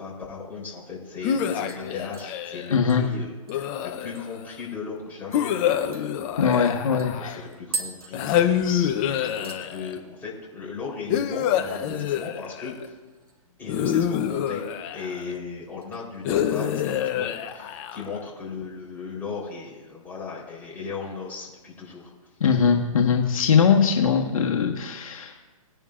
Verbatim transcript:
Pas pas once en fait, c'est le A-U-R-H, c'est le Mhm. prix, heu, le plus grand prix de l'eau. Jamais vu en fait. Ouais, ouais. C'est le plus grand prix possible, donc heu, en fait, le l'eau réellement est en mouvement parce qu'il ne cesse de monter et on a du data statistiquement qui montre que le le l'or est, heu, voilà, est est en hausse depuis toujours. Mhm, mhm. Sinon sinon, heu